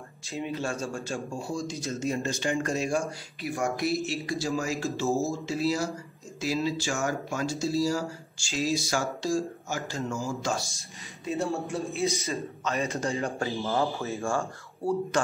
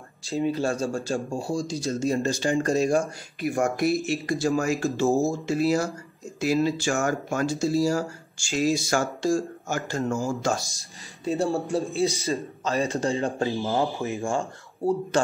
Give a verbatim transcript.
छेवीं class का बच्चा बहुत ही जल्दी अंडरस्टैंड करेगा कि वाकई एक जमा एक दो तिलियां, तीन चार पाँच तिलियां, छे सत्त अठ नौ दस। तो इसका मतलब इस आयत का जिहड़ा परिमाप होएगा वो